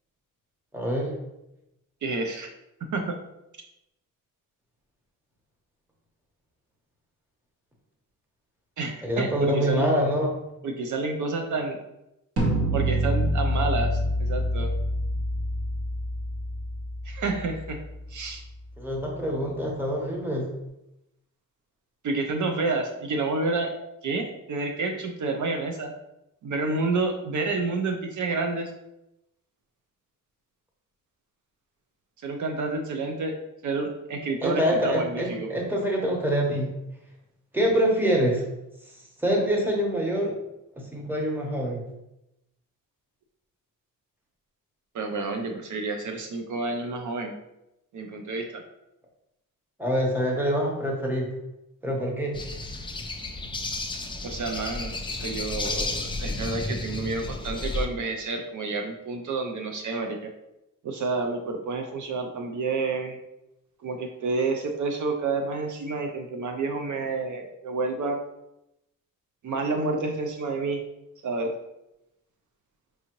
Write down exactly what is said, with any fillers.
A ver. ¿Qué es? Aquí no Porque programé salen, nada, ¿no? porque salen cosas tan, porque están tan malas, exacto. ¿Qué son estas preguntas? Están horribles. Porque están tan feas y que no volviera, ¿qué? Tener ketchup, tener mayonesa, ver el mundo, ver el mundo en píxeles grandes, ser un cantante excelente, ser un escritor Esta, esta, reputado et- et- magnífico. esta sé que te gustaría a ti. ¿Qué prefieres? ¿Ser diez años mayor o cinco años más joven? Pues bueno, yo preferiría ser cinco años más joven, desde mi punto de vista. A ver, sabía que lo ibas a preferir. ¿Pero por qué? O sea, man, o sea, yo, es verdad que tengo miedo constante con envejecer, como llegar a un punto donde no sé, marica. O sea, mi cuerpo deje de funcionar tan bien, como que esté ese peso cada vez más encima y que entre más viejo me, me vuelva, más la muerte esté encima de mí, ¿sabes?